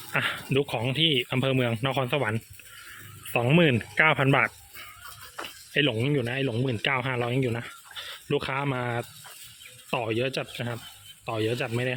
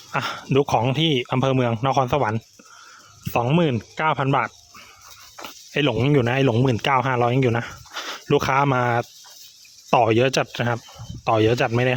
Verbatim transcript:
อ่ะดูของที่อำเภอเมืองนครสวรรค์สองหมื่นเก้าพันบาทไอหลงยังอยู่นะไอหลงหมื่นเก้าห้าร้อยยังอยู่นะลูกค้ามาต่อเยอะจัดนะครับต่อเยอะจัดไม่ได้